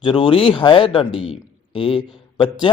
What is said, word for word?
ਜ਼ਰੂਰੀ ਹੈ ਡੰਡੀ। ਇਹ ਬੱਚਿਆਂ